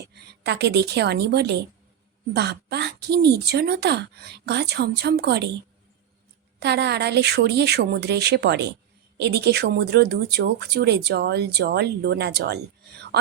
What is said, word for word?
তাকে দেখে অনি বলে, বাবা কি নির্জনতা, গা ছমছম করে। তারা আড়ালে সরিয়ে সমুদ্রে এসে পড়ে। এদিকে সমুদ্র দু চোখ জুড়ে জল জল লোনা জল।